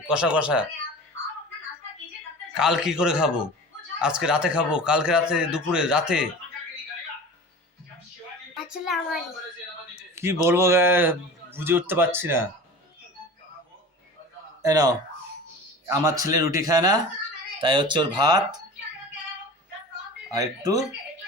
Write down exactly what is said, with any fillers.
কষা কষা। কাল কি করে খাবো? আজকে রাতে খাবো, কালকে রাতে, দুপুরে, রাতে। কি বলবো বুঝে উঠতে পারছি না। এ নাও, আমার ছেলে রুটি খায় না, তাই হচ্ছে ওর ভাত আর একটু